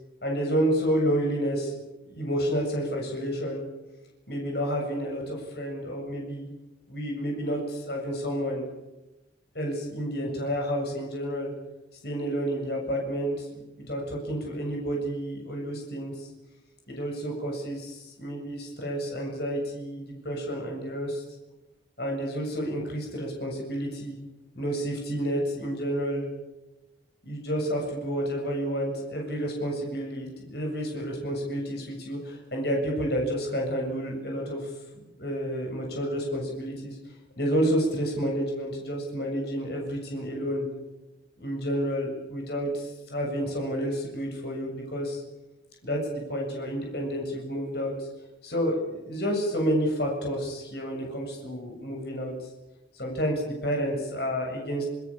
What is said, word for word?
And there's also loneliness, emotional self-isolation, maybe not having a lot of friends, or maybe we maybe not having someone else in the entire house in general, staying alone in the apartment without talking to anybody, all those things. It also causes maybe stress, anxiety, depression, and the rest. And there's also increased responsibility, no safety net in general. You just have to do whatever you want. Every responsibility, every responsibility is with you, and there are people that just can't handle a lot of uh, mature responsibilities. There's also stress management, just managing everything alone in general without having someone else to do it for you, because that's the point. You're independent. You've moved out. So it's just so many factors here when it comes to moving out. Sometimes the parents are against